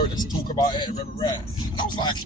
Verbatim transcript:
Let's talk about it, remember, right? And I was like,